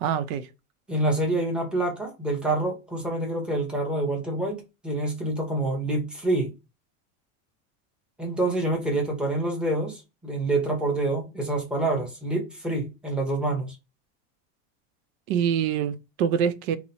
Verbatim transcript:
Ah, ok. En la serie hay una placa del carro, justamente creo que el carro de Walter White tiene escrito como Live Free. Entonces yo me quería tatuar en los dedos, en letra por dedo, esas palabras, Live Free, en las dos manos. ¿Y tú crees que